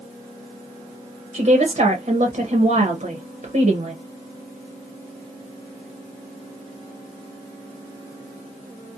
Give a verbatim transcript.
She gave a start and looked at him wildly, pleadingly.